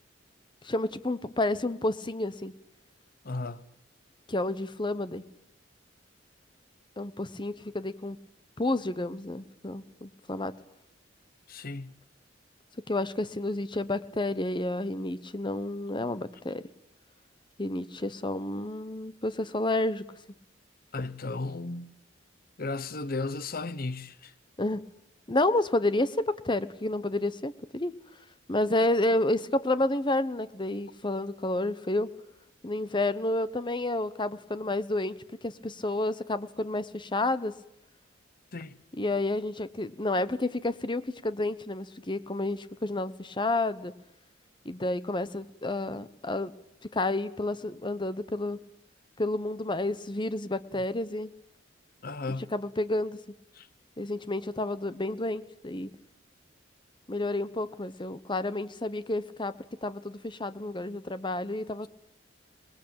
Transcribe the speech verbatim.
Chama tipo um, parece um pocinho assim, Aham. que é onde inflama daí. É um pocinho que fica daí com pus, digamos, né? Fica inflamado. Sim. Só que eu acho que a sinusite é bactéria e a rinite não é uma bactéria. Rinite é só um processo alérgico, assim. Ah, então, graças a Deus é só rinite. Aham. Não, mas poderia ser bactéria, porque não poderia ser? Poderia. Mas é, é esse que é o problema do inverno, né? Que daí, falando calor e frio, no inverno eu também eu acabo ficando mais doente, porque as pessoas acabam ficando mais fechadas. Sim. E aí a gente... ac- Não é porque fica frio que fica doente, né? Mas porque como a gente fica com a janela fechada, e daí começa a, a ficar aí pela, andando pelo, pelo mundo mais vírus e bactérias, e a gente Aham. acaba pegando, assim. Recentemente eu tava do- bem doente, daí melhorei um pouco, mas eu claramente sabia que eu ia ficar porque tava tudo fechado no lugar onde eu trabalho e tava